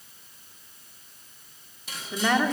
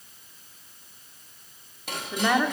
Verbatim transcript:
The matter